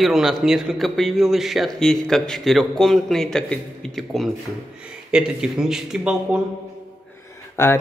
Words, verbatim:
У нас несколько появилось сейчас, есть как четырехкомнатные, так и пятикомнатные. Это технический балкон.